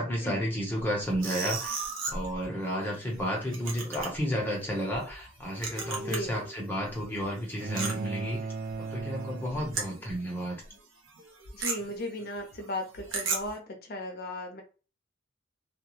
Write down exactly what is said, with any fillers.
अपनी सारी चीज़ों का समझाया और आज आपसे बात हुई तो मुझे काफ़ी ज़्यादा अच्छा लगा। आशा करता हूँ फिर से आपसे बात होगी और भी चीज़ें जानने को मिलेंगी। तब तक के लिए आपका बहुत-बहुत धन्यवाद। जी, मुझे भी ना आपसे बात कर कर बहुत अच्छा लगा और मैं